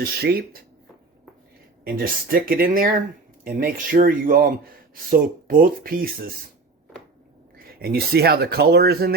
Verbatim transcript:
shaped, and just stick it in there and make sure you um soak both pieces. And you see how the color is in there?